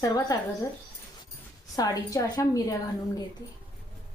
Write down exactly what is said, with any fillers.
सर्वात अगोदर साडीच्या अशा मिऱ्या घालून घेते.